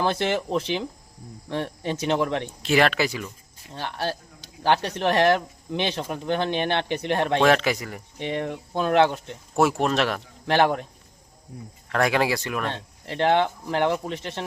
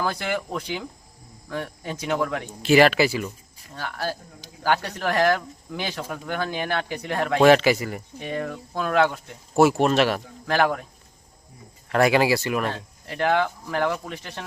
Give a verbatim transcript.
আমার হচ্ছে অসীম এনচিনগর বাড়ি। কি রে আটকাইছিল? আটকাইছিল হ্যাঁ মেয়ে সংক্রান্ত ব্যাপার নিয়ে না আটকাইছিল হ্যাঁ ভাই। কই আটকাইছিলে? পনেরো আগস্টে। কই কোন জায়গা? মেলাগড়ে। আর এখানে গেছিল নাকি? এটা মেলাগড় পুলিশ স্টেশন।